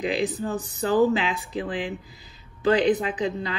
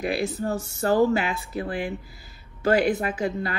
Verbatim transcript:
It smells so masculine, but it's like a nice